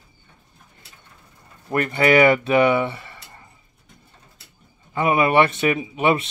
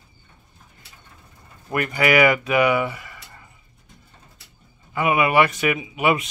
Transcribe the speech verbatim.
we've had, uh, I don't know, like I said, low